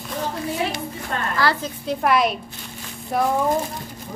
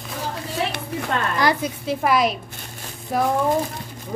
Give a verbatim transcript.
sixty-five. Ah, sixty-five. So,